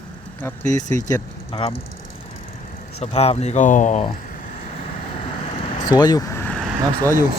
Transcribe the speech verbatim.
ครับปีสี่เจ็ดนะครับสภาพนี้ก็สวยอยู่นะสวยอยู่